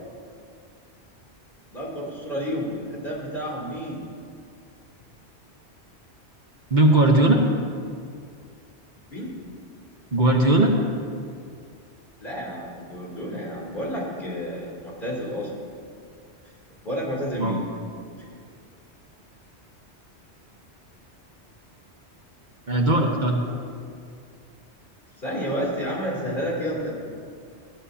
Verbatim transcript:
الأكبر أسرة ليهم الهداف بتاعهم مين؟ بيب جوارديولا؟ مين؟ جوارديولا؟ لا يا عم جوارديولا يا عم بقول لك معتزل أصلا بقول لك معتزل مين؟ دول ثانية بس يا عم هسهلها لك يلا